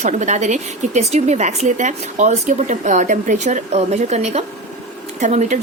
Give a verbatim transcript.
short में बता दे रहे हैं कि टेस्ट ट्यूब में वैक्स लेता है और उसके ऊपर टेम्परेचर मेजर करने का थर्मामीटर